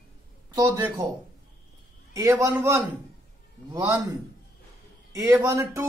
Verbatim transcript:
तो देखो ए one one one, ए one two